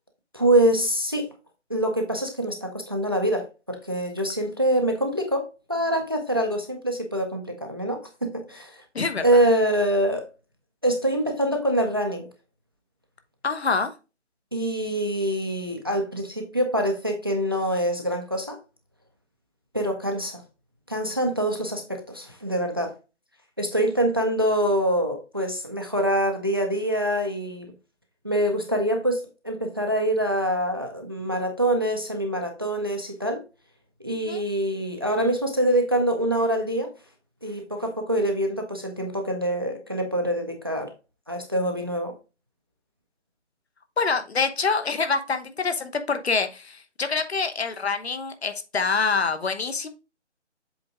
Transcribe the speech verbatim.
Pues sí, lo que pasa es que me está costando la vida, porque yo siempre me complico. ¿Para qué hacer algo simple si puedo complicarme, no? Es verdad. Eh, Estoy empezando con el running Ajá. y al principio parece que no es gran cosa, pero cansa, cansa en todos los aspectos, de verdad. Estoy intentando, pues, mejorar día a día y me gustaría, pues, empezar a ir a maratones, semimaratones y tal. Ujú. Y ahora mismo estoy dedicando una hora al día y poco a poco iré viendo, pues, el tiempo que le que le podré dedicar a este hobby nuevo. Bueno, de hecho, es bastante interesante porque yo creo que el running está buenísimo